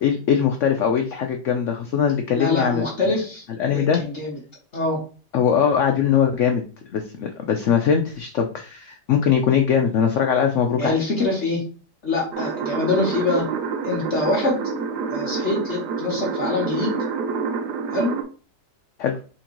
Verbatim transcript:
ايه ايه المختلف او ايه الحاجه الجامده، خاصه اللي لا كلمني لا، على ال- مختلف. على الانمي ده. كان جامد اه. هو اه قاعد يقول ان هو جامد، بس بس ما فهمتش. طب ممكن يكون ايه جامد؟ انا اتفرج على الف مبروك يعني احسن. الفكرة في ايه؟ لا، جمدانه في ايه بقى؟ انت واحد آه، صحيت لقيت نفسك في عالم جديد. حلو. حلو.